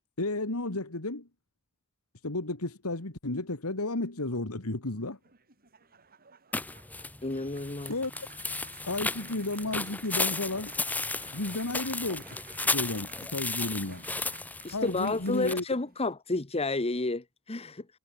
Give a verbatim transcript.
E ne olacak dedim. İşte buradaki staj bitince tekrar devam edeceğiz orada diyor kızla. İnanılmaz. I C T'den, Man C T'den falan bizden ayrıldı o şeyden, staj bölümünden. İşte bazıları çabuk kaptı hikayeyi.